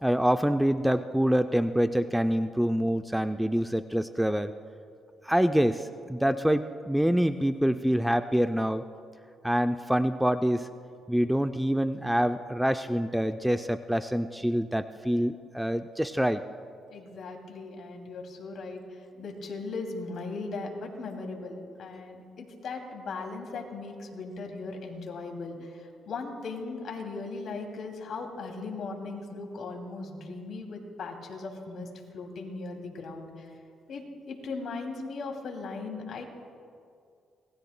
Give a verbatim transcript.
I often read that cooler temperature can improve moods and reduce the stress level. I guess that's why many people feel happier now. And funny part is we don't even have rush winter, just a pleasant chill that feel uh, just right. Exactly, and you're so right. The chill is mild uh, but memorable, and it's that balance that makes winter here enjoyable. One thing I really like is how early mornings look almost dreamy with patches of mist floating near the ground. It it reminds me of a line I